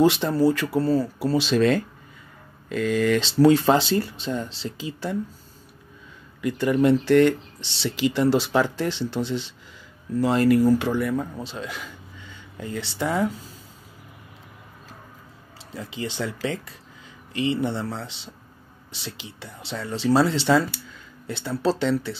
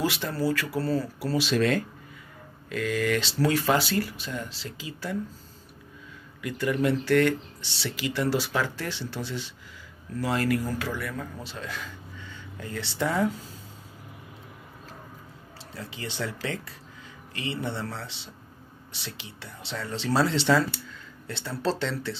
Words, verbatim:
Me gusta mucho cómo, cómo se ve. Eh, es muy fácil, o sea, se quitan. Literalmente se quitan dos partes, entonces no hay ningún problema. Vamos a ver. Ahí está. Aquí está el P E C y nada más se quita. O sea, los imanes están, están potentes.